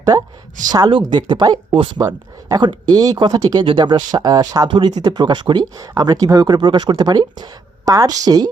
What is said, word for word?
একটা শালুক দেখতে পায় ওসমান। এখন এই কথাটিকে যদি আমরা সাধু রীতিতে প্রকাশ করি, আমরা কিভাবে করে প্রকাশ করতে পারি? পার্শ্বেই